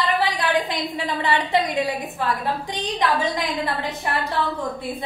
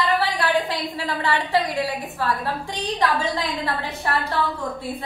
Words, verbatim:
Saints, we have three double nine in our shirt on kurtis.